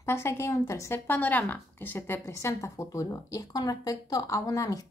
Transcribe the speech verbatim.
Pasa que hay un tercer panorama que se te presenta a futuro y es con respecto a una amistad